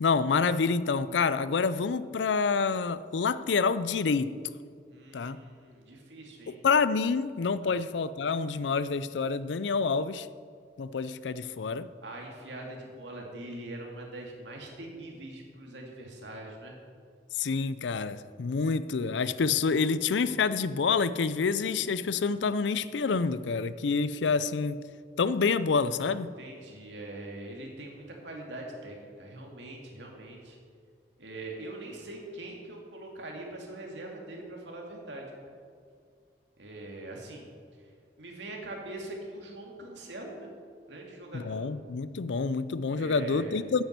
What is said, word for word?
Não, maravilha então, cara. Agora vamos para lateral direito, tá? Hum, difícil, hein? Para mim, não pode faltar um dos maiores da história, Daniel Alves. Não pode ficar de fora. A enfiada de bola dele era uma das mais temíveis para os adversários, né? Sim, cara, muito. As pessoas, ele tinha uma enfiada de bola que às vezes as pessoas não estavam nem esperando, cara, que ia enfiar assim tão bem a bola, sabe? Entendi. É, ele tem muita qualidade técnica, realmente, realmente. É, eu nem sei quem que eu colocaria para ser o reserva dele, para falar a verdade. É, assim, me vem à cabeça aqui o João Cancelo, né? Grande jogador. Bom, muito bom, muito bom jogador. Tem É,